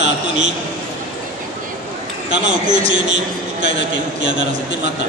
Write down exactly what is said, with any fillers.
後に球を空中にいっかいだけ浮き上がらせてまた